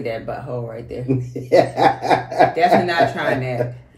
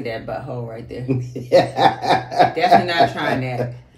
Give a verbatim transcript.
That butthole right there. Definitely not trying that.